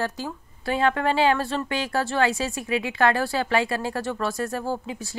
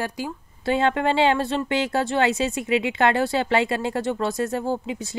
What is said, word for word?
करती हूँ। तो यहाँ पे मैंने अमेज़न पे का जो आई सी आई सी आई क्रेडिट कार्ड है उसे अप्लाई करने का जो प्रोसेस है वो अपनी पिछली